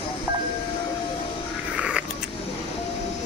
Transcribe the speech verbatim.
(no speech)